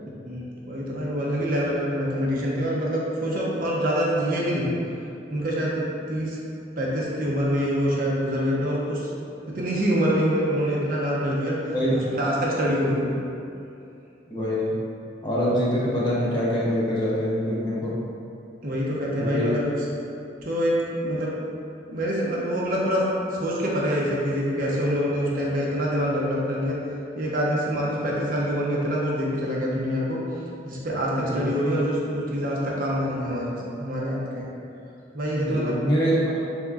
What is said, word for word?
हम्म, वही तो है, वो अलग ही लेवल के मैथमेटिशियन थे, और मतलब सोचो, और ज्यादा जिए भी नहीं। उनका शायद तीस पैंतीस की उम्र में ही वो शायद गुजर गए थे, और उस इतनी सी उम्र में ही मतलब उन्होंने इतना काम कर दिया वही कि उस पर आज तक स्टडी हो रही है। वही। और अब जीते तो पता नहीं क्या क्या लेकर जाते हैं दुनिया को। वही तो कहते हैं भाई, वही। मतलब इस जो एक मतलब मेरे से मतलब वो मतलब पूरा सोच के परे है ये सब चीजें, कि कैसे उन लोगों ने उस टाइम पे इतना दिमाग डेवलप कर लिया कि एक आदमी से मान लो पैंतीस साल की उम्र में इतना कुछ दे के चला गया दुनिया को, जिसपे आज तक स्टडी हो रही है, और जो जो चीज़ आज तक काम कर रही है हमारे हमारे हाथ के। भाई ये तो वही मतलब मेरे